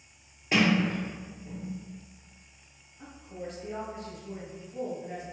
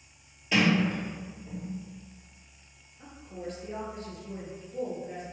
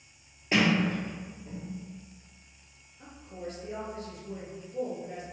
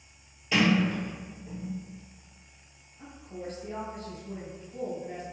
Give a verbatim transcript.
Of course, the office is wooden before, but as